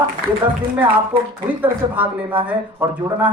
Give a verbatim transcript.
ये दस दिन में आपको पूरी तरह से भाग लेना है और जुड़ना है।